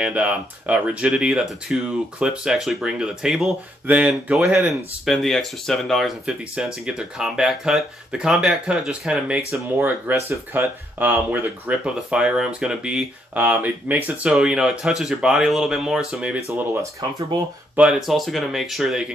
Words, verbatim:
and um, uh, rigidity that the two clips actually bring to the table, then go ahead and spend the extra seven dollars and fifty cents and get their combat cut. The combat cut just kind of makes a more aggressive cut um, where the grip of the firearm is going to be. Um, it makes it so, you know, it touches your body a little bit more, so maybe it's a little less comfortable, but it's also going to make sure that you can